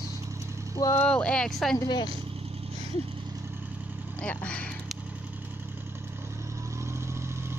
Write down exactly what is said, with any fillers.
Wow, erg, ik sta in de weg. Ja.